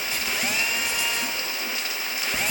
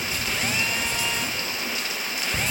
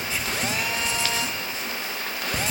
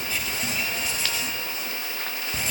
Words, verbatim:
(no speech)